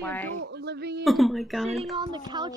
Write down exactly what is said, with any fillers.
Why? Living in, oh my god. Sitting on the couch